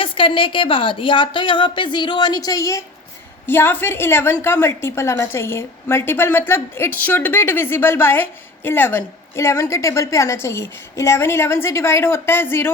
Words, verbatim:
करने के बाद या तो यहाँ पे ज़ीरो आनी चाहिए या फिर इलेवन का मल्टीपल आना चाहिए। मल्टीपल मतलब it should be divisible by eleven, eleven के टेबल पे आना चाहिए। इलेवन इलेवन से डिवाइड होता है, ज़ीरो